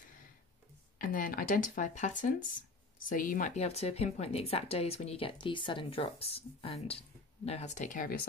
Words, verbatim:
And then identify patterns. So you might be able to pinpoint the exact days when you get these sudden drops and know how to take care of yourself.